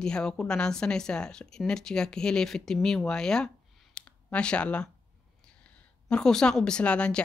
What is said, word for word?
دي هوا كلنا نانسانيسا energy ka helay vitamin waaya ma sha Allah markuu saan u bislaadan